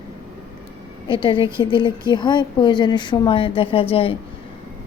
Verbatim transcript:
এটা রেখে দিলে কি হয়, প্রয়োজনের সময় দেখা যায়